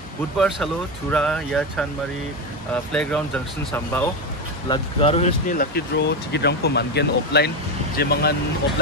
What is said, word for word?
बुधबार सालो थुरा या चानमारी प्लेग्राउंड जंक्शन सामबाओ गारो हिल्स नि लकी ड्रॉ टिकेट रंग को मानगेन ऑफलाइन जे मंगन